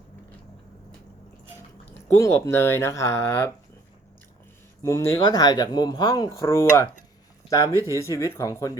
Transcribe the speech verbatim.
กุ้งอบเนยนะครับมุมนี้ก็ถ่ายจากมุมห้องครัวตามวิถีชีวิตของคน